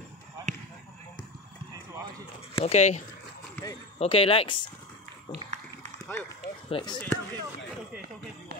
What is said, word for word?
OK OK Lex Lex